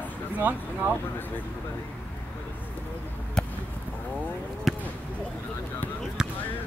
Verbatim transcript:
ngon, ngon.